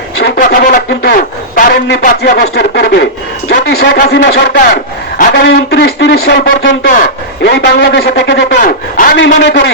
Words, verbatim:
সেই কথা বলা কিন্তু পারেননি পাঁচই আগস্টের পূর্বে। যদি শেখ হাসিনা সরকার আগামী উনত্রিশ তিরিশ সাল পর্যন্ত এই বাংলাদেশে থেকে যেত, আমি মনে করি